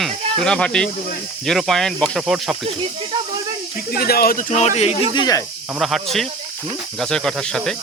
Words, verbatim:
Chunabhati zero point বক্সফোর্ড সব কিছু ঠিক দিকে যাওয়া হয়তো চুনাভাটি এই দিক দিয়ে যায়। আমরা হাঁটছি গাছের কথার সাথে।